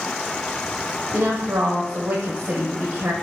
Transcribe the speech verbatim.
And after all, it's a wicked city to be careful.